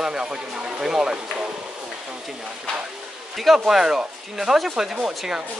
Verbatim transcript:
咱们会就眉毛来就少，哦，咱们今年就少。比较不爱了，今年他去拍这帮钱看。